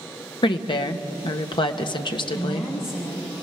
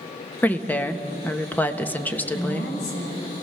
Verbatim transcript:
Pretty fair, I replied disinterestedly.